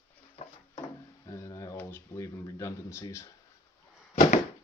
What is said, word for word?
And I always believe in redundancies.